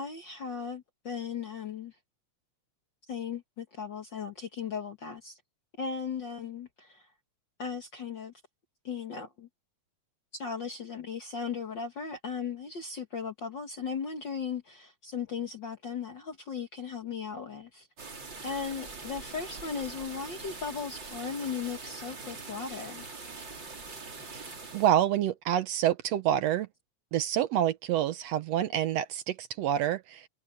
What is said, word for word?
I have been um playing with bubbles. I love taking bubble baths. And um as kind of, you know, childish as it may sound or whatever, um, I just super love bubbles and I'm wondering some things about them that hopefully you can help me out with. And the first one is why do bubbles form when you mix soap with water? Well, when you add soap to water, the soap molecules have one end that sticks to water